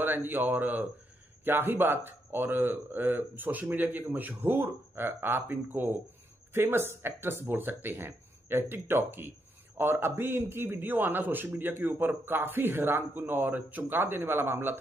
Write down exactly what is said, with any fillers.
जी और क्या ही बात। और सोशल मीडिया की एक मशहूर आप इनको फेमस एक्ट्रेस बोल सकते हैं टिकटॉक की, और अभी इनकी वीडियो आना सोशल मीडिया के ऊपर काफी हैरानकुन और चौंका देने वाला मामला था।